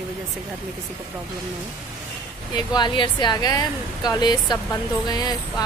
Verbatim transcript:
वजह से घर में किसी को प्रॉब्लम ना हो। ये ग्वालियर से आ गए हैं, कॉलेज सब बंद हो गए हैं।